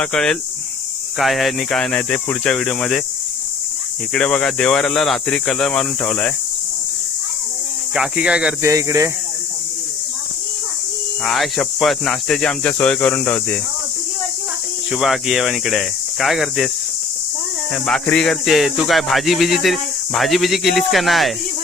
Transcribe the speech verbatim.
कळेल काय आहे आणि काय नाही ते पुढच्या व्हिडिओमध्ये। इकडे बघा देवाऱ्याला रात्री कलर मारून ठेवलाय। काकी काय करते इकडे? हाय शपथ नाश्त्याची आमच्या सोय करून ठेवते। शुभा की येवन इकडे आहे। काय करतेस? भाकरी करते तू? काय भाजी बिजी तरी भाजी बिजी केलीस का नाही?